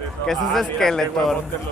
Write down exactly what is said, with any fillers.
Que ese es Skeletor.